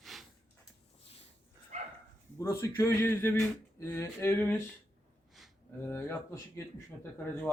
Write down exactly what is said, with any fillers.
Burası Köyceğiz'de bir e, evimiz. E, yaklaşık yetmiş metrekare civarında.